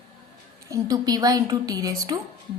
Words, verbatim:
into py into t raised to